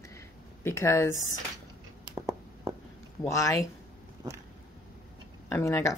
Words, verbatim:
because why? I mean, I got